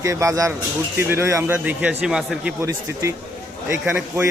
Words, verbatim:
বাজার ঘুরতে বেরোই আমরা দেখে আসি মাছের কি পরিস্থিতি। এইখানে কই